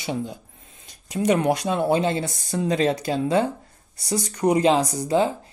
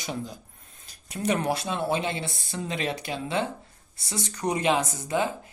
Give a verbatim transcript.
Tushindi. Kimdir mashinani oynagini sindirayotganda siz ko'rgansizda